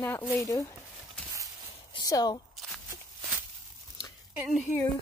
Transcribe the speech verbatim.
that later. So, in here